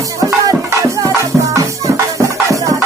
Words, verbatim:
(no speech)